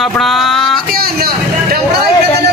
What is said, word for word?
अपना